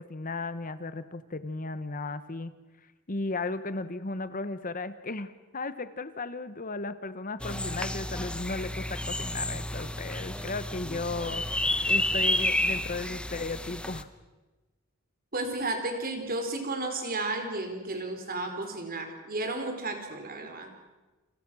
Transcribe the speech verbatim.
cocinar, ni hacer repostería, ni nada así. Y algo que nos dijo una profesora es que al sector salud o a las personas profesionales de salud no les gusta cocinar. Entonces creo que yo estoy dentro del estereotipo. Pues fíjate que yo sí conocí a alguien que le gustaba cocinar y era un muchacho, la verdad.